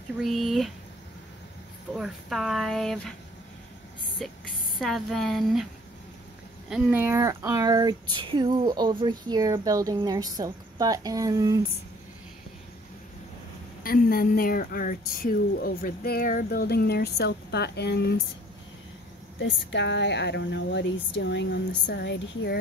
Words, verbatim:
three, four, five, six, seven, and there are two over here building their silk buttons, and then there are two over there building their silk buttons. This guy, I don't know what he's doing on the side here.